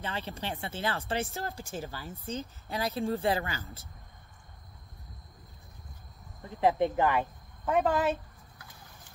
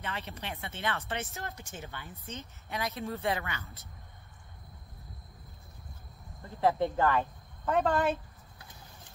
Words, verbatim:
Now I can plant something else, but I still have potato vines, see? And I can move that around. Look at that big guy. Bye-bye.